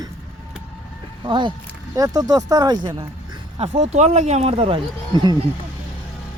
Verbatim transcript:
এত দস্তার হয়েছে না আর ফো তোর লাগে আমার দ্বারা